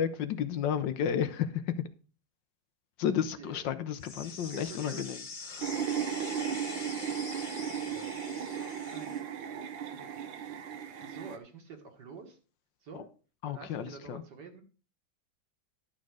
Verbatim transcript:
merkwürdige Dynamik, ey. So dis starke Diskrepanzen sind echt unangenehm. So, aber ich müsste jetzt auch los. So. Ah, okay, alles klar. Zu reden.